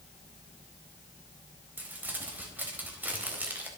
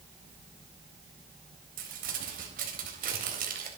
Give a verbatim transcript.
(no speech)